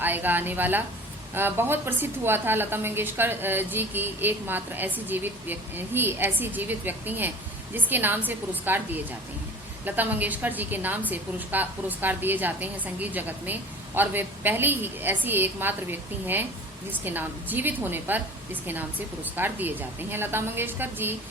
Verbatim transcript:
आएगा आने वाला। बहुत प्रसिद्ध हुआ था लता मंगेशकर जी की एकमात्र ऐसी जीवित व्यक्ति ही ऐसी जीवित व्यक्ति हैं जिसके नाम से पुरस्कार दिए जाते हैं। लता मंगेशकर जी के नाम से पुरस्कार पुरस्कार दिए जाते हैं संगीत जगत में, और वे पहली ही ऐसी एकमात्र व्यक्ति हैं जिसके नाम जीवित होने पर जिसके नाम से पुरस्कार दिए जाते हैं। लता मंगेशकर जी